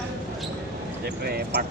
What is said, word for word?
Siyempre, part